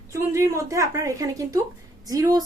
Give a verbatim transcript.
চুনরির মধ্যে আপনার এখানে কিন্তু জিরো